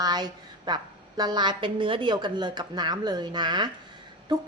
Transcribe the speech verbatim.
ลายแบบละลายเป็นเนื้อเดียวกันเลยกับน้ำเลยนะทุก